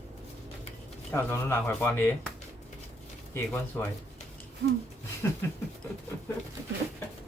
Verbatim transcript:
เจ้าสองน้ำหนักข่อยก่อนดิเจ๊ก้อนสวย